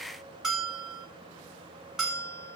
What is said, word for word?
(no speech)